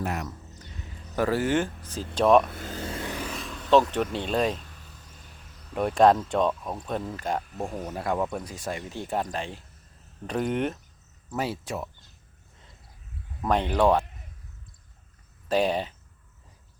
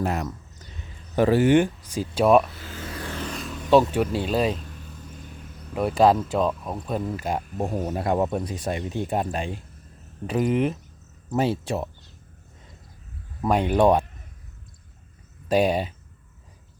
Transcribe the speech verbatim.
น้ำหรือสิเจาะตรงจุดนี้เลยโดยการเจาะของเพิ่นกะโบหูนะครับว่าเพิ่นสิใส่วิธีการใดหรือไม่เจาะไม่หลอดแต่